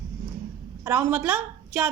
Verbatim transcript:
round मतलब